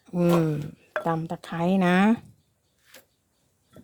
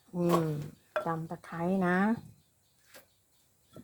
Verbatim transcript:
อืมตำตะไคร้นะ